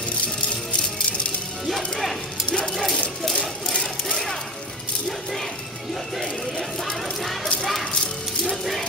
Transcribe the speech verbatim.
You think, you think, you think,